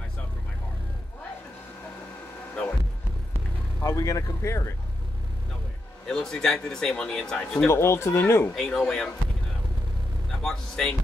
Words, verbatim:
myself from my car. What? No way. How are we gonna compare it? No way. It looks exactly the same on the inside. Just from the old to the new. Ain't no way I'm taking it out. That box is staying